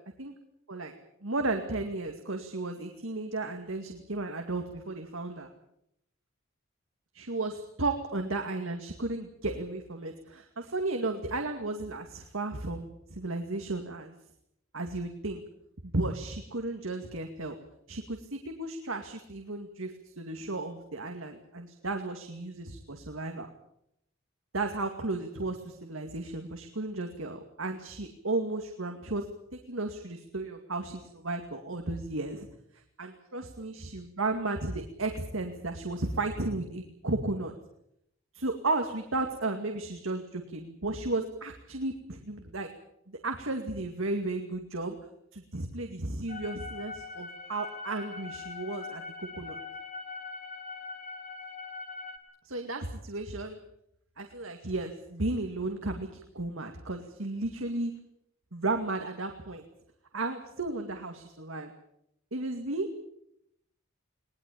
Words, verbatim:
I think for like more than ten years because she was a teenager and then she became an adult before they found her. She was stuck on that island. She couldn't get away from it. And funny enough, the island wasn't as far from civilization as as you would think, but she couldn't just get help. She could see people's trash used to even drift to the shore of the island, and that's what she uses for survival. That's how close it was to civilization, but she couldn't just get help. And she almost ran. She was taking us through the story of how she survived for all those years. And trust me, she ran mad to the extent that she was fighting with a coconut. To us, we thought, uh, maybe she's just joking, but she was actually, like, the actress did a very, very good job to display the seriousness of how angry she was at the coconut. So in that situation, I feel like, yes, being alone can make you go mad, because she literally ran mad at that point. I still wonder how she survived. If it's me,